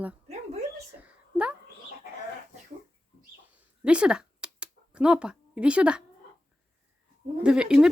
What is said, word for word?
Прям вылезла? Да. Іди сюди. Кнопа, іди сюди. Диви, і не